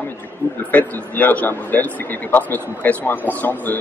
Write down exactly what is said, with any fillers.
Mais du coup, le fait de se dire j'ai un modèle, c'est quelque part se mettre une pression inconsciente de